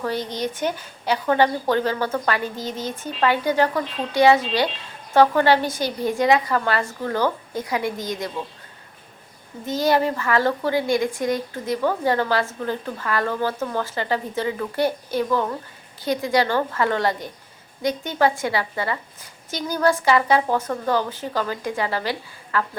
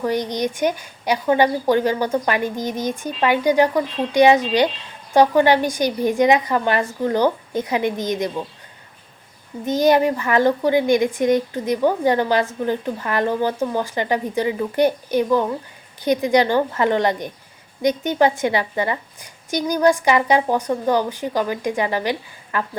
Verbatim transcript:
হয়ে গিয়েছে। এখন আমি পরিমাণ মতো পানি দিয়ে দিয়েছি। পানিটা যখন ফুটে আসবে তখন আমি সেই ভেজে রাখা মাছগুলো এখানে দিয়ে দেব। দিয়ে আমি ভালো করে নেড়েচেড়ে একটু দেব, যেন মাছগুলো একটু ভালো মতো মশলাটা ভিতরে ঢুকে এবং খেতে যেন ভালো লাগে। দেখতেই পাচ্ছেন আপনারা। চিংড়ি মাছ কার কার পছন্দ অবশ্যই কমেন্টে জানাবেন। আপনারা